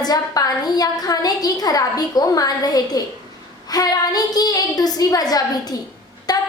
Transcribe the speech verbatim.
जब पानी या खाने की खराबी को मान रहे थे। हैरानी की एक दूसरी वजह भी थी।